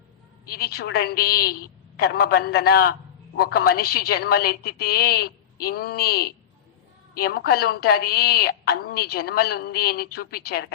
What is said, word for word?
ఇది చూడండి కర్మబంధన. ఒక మనిషి జన్మలెత్తితే ఇన్ని ఎముకలు ఉంటాయి, అన్ని జన్మలుంది అని చూపించారు.